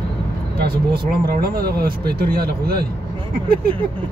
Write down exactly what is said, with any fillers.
تاسو به اوس وړم راوړم دغه شپېته ریاله خو دا دي